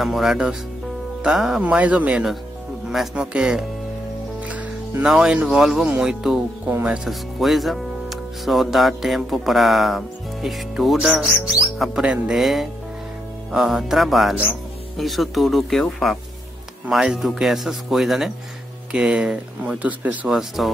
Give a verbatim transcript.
namorados tá mais ou menos, mesmo que não envolvo muito com essas coisas, só dá tempo para estudar, aprender, uh, trabalho, isso tudo que eu faço, mais do que essas coisas, né, que muitas pessoas estão